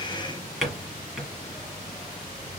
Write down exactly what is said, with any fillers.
(no speech)